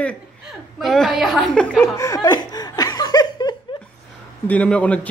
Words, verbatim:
May kayahan ka. Hindi naman ako nag